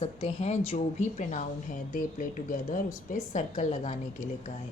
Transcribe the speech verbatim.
सकते हैं जो भी प्रोनाउन है दे प्ले टुगेदर उस पर सर्कल लगाने के लिए कहा है।